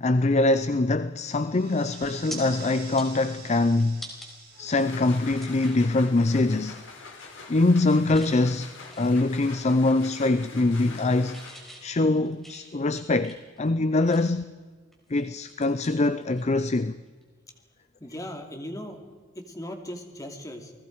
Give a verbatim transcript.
and realizing that something as special as eye contact can send completely different messages. In some cultures, uh, looking someone straight in the eyes shows respect, and in others, it's considered aggressive. Yeah, and you know, it's not just gestures.